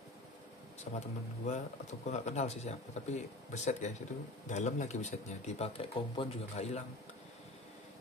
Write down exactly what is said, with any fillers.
sama temen gue, atau gue nggak kenal sih siapa, tapi beset guys, itu dalam lagi besetnya, dipakai kompon juga nggak hilang.